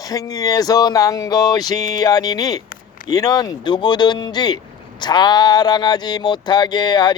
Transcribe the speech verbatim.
행위에서 난 것이 아니니 이는 누구든지 자랑하지 못하게 하리.